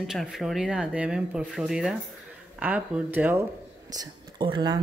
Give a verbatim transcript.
Central Florida, Davenport, Florida, Arbordale, Orlando.